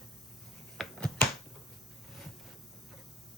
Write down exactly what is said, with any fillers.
(no speech)